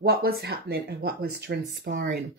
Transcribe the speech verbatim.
what was happening and what was transpiring.